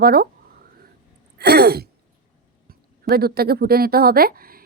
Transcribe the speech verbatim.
পারো। এবার দুধটাকে ফুটে নিতে হবে।